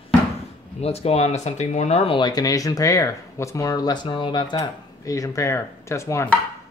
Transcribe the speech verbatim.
Let's go on to something more normal, like an Asian pear. What's more or less normal about that? Asian pear. Test one.